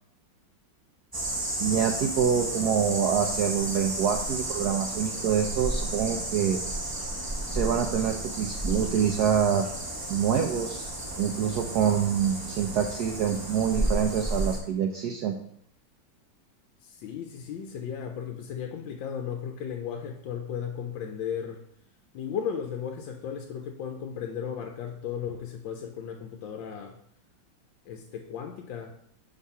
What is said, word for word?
Ya tipo como hacia los lenguajes de programación y todo esto, supongo que se van a tener que uti- utilizar nuevos, incluso con sintaxis de- muy diferentes a las que ya existen. Sí, sí, sí, sería, porque pues sería complicado, no creo que el lenguaje actual pueda comprender, ninguno de los lenguajes actuales creo que puedan comprender o abarcar todo lo que se puede hacer con una computadora este, cuántica.